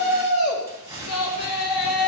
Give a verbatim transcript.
Stop it!